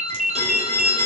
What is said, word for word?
(no speech)